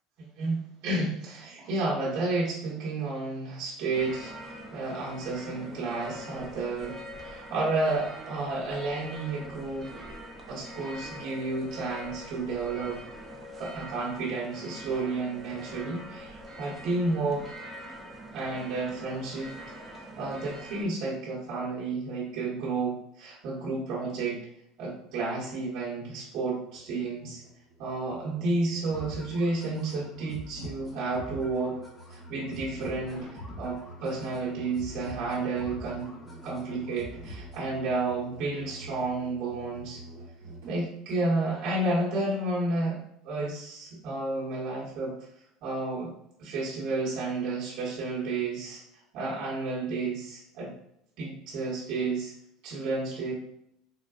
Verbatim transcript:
Yeah, whether it's speaking on stage, uh, answers in class, other, or uh, uh, learning a group, uh, sports give you chance to develop co- uh, confidence slowly and naturally. Uh, teamwork and uh, friendship uh, that feels like a family, like a group, a group project, a class event, sports teams. Uh, these uh, situations uh, teach you how to work with different uh, personalities, uh, handle con- conflict, and uh, build strong bonds. Like uh, and another one uh, is uh, my life uh, uh, festivals and uh, special days, uh, annual days, uh, teachers days, children's day,